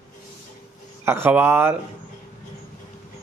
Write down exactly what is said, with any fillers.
अखबार